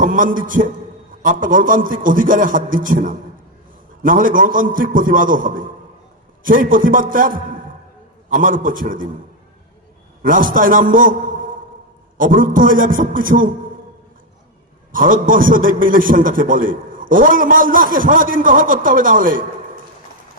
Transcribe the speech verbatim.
সম্মান দিচ্ছে, আপনার গণতান্ত্রিক অধিকারে হাত দিচ্ছে না, না হলে গণতান্ত্রিক প্রতিবাদও হবে। সেই প্রতিবাদটার আমার উপর ছেড়ে দিন। রাস্তায় নামবো, অবরুদ্ধ হয়ে যাবে সবকিছু। ভারতবর্ষ দেখবে ইলেকশন কাকে বলে। ওল মালদাকে সারাদিন দখল করতে হবে তাহলে।